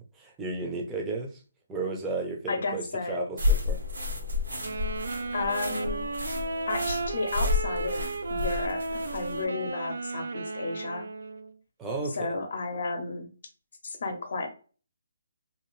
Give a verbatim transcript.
You're unique, I guess. Where was uh, your I favorite place guess to so. travel so far? Um, actually, outside of Europe, I really love Southeast Asia. Oh, okay. So I um spent quite